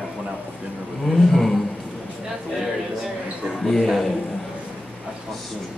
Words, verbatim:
Went out for dinner with mm-hmm. There it is. Yeah.